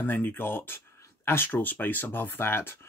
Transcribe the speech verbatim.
and then you've got astral space above that,